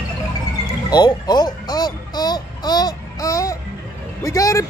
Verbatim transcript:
Oh, oh, oh, oh, oh, oh. We got it.